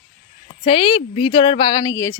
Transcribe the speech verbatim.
সেই ভিতরের বাগানে গিয়েছে।